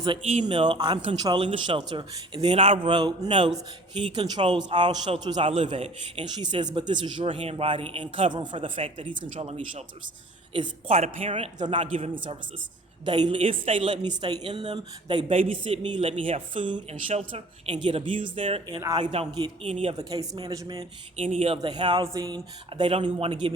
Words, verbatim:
an email, I'm controlling the shelter, and then I wrote notes, he controls all shelters I live at. And she says, but this is your handwriting and covering for the fact that he's controlling these shelters. It's quite apparent they're not giving me services. They, if they let me stay in them, they babysit me, let me have food and shelter and get abused there, and I don't get any of the case management, any of the housing. They don't even want to give me